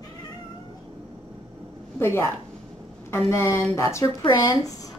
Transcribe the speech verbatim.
But yeah, and then that's her prints.